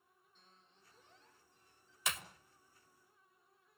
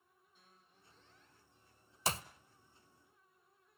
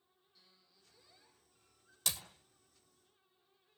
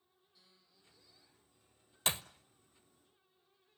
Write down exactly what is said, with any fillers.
(no speech)